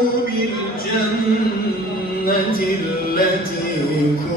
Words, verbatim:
بالجنة التي